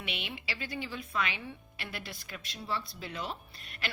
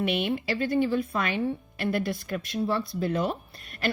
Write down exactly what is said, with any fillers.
name, everything you will find in the description box below. And